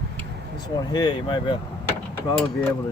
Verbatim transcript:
This one here, you might be, probably be able to